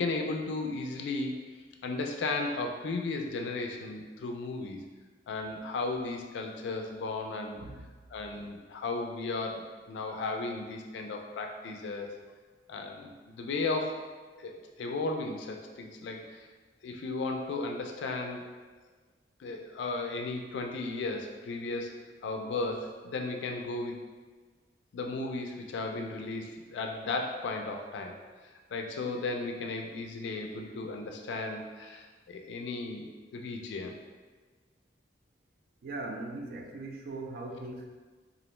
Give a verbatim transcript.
can able to easily understand our previous generation through movies, and how these cultures born, and and how we are now having these kind of practices, and the way of e- evolving such things. Like, if you want to understand the, uh, any twenty years previous our birth, then we can go with the movies which have been released at that point of time, right? So then we can e- easily able to understand a- any region. Yeah, movies actually show how things